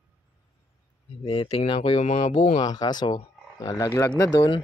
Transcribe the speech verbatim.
Eh, tingnan ko yung mga bunga kaso nalaglag na doon.